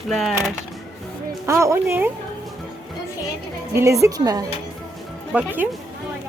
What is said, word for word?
Aa o ne? Bilezik mi? Bakayım.